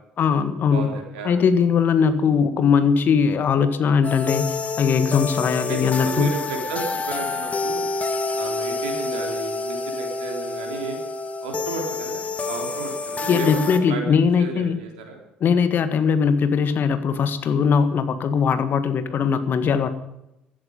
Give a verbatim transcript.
ఆ! అవును. బావుందండి. ఆ! అయితే దీనివల్ల నాకు ఒక మంచి ఆలోచన ఏంటంటే, ఆ ఎగ్జామ్స్ రాయాలి అయితే అన్నట్టు ప్రిపేర్ ఉంటాం కదా! ప్రిపేర్ అవుతున్నప్పుడు ఆహ్, మెడిటేషన్ గాని, చిన్న చిన్న ఎక్సర్‌సైజెస్ గాని అవసరం అంటారు కదా! అవసరం అంటారు కదా! యాహ్! మీరేమన్నా డెఫినైట్‌లీ. పాటించి నేనైతే ఇలాంటివి చేసారా? నేనైతే ఆ టైంలో ఏమైనా ప్రిపరేషన్ అయ్యేటప్పుడు ఫస్టు నా నా పక్కకు వాటర్ బాటిల్ పెట్టుకోవడం నాకు మంచి అలవాటు.